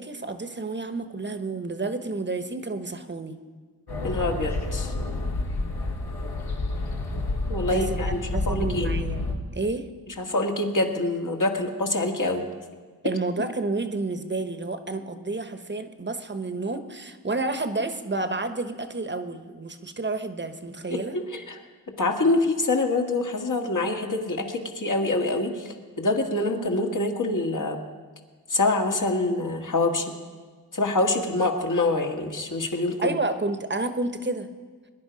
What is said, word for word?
فاكر قضيت ثانويه عامه كلها نوم لدرجه ان المدرسين كانوا بيصحوني. يا نهار ابيض، والله يعني مش عارفه اقول لك ايه. ايه مش عارفه اقول لك ايه بجد، الموضوع كان قاسي عليكي قوي. الموضوع كان ويرد بالنسبه لي، اللي هو انا مقضيه حرفيا بصحى من النوم وانا رايحه الدرس، ب- بعدي اجيب اكل الاول، مش مشكله اروح الدرس، متخيله؟ تعرفي ان في في سنه برضه حصلت معايا حته الاكل كتير قوي قوي قوي، لدرجه ان انا ممكن ممكن اكل سبعة مثلا حواوشي، سبع حواوشي في المره في المره يعني مش مش في اليوم كله. ايوه كنت انا كنت كده.